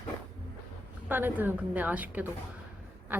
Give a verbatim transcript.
딴 애들은 근데 아쉽게도